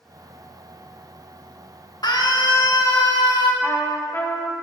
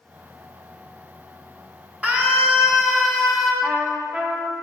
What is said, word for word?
(no speech)